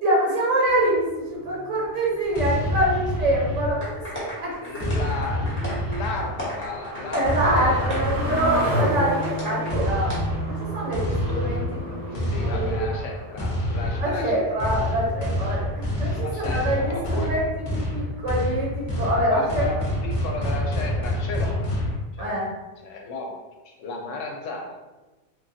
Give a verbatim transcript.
Siamo, siamo realistici, per cortesia, fammi fermo. Esatto, non grosso, dai, infatti no. Non ci sono degli strumenti. Sì, vabbè, la ceppa. La ceppa, la ceppa. Non ci sono degli strumenti piccoli, tipo, vabbè, la ceppa. Piccolo della ceppa, ce l'ho. Eh. Cioè, wow, la maranzata.